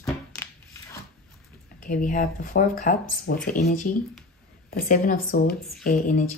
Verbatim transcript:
Okay, we have the Four of Cups, water energy, the Seven of Swords, air energy,